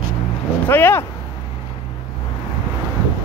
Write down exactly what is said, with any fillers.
So yeah.